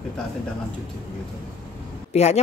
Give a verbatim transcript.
kita tindak lanjuti begitu. Pihaknya